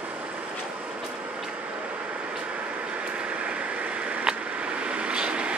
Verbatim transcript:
(no speech)